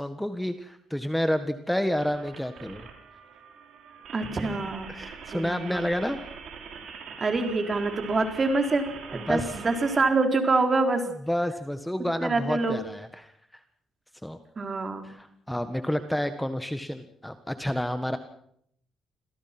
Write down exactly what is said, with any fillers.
अंकों की तुझमें रब दिखता है यारा मैं क्या करूं। अच्छा सुना आपने अलग गाना? अरे ये गाना तो बहुत फेमस है, दस बस दस साल हो चुका होगा बस, बस बस वो सुनते गाना रहते बहुत लोग। प्यारा है। सो हाँ मेरे को लगता है कॉन्वर्सेशन अच्छा रहा हमारा।